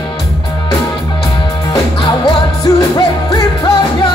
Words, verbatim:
I want to break free from your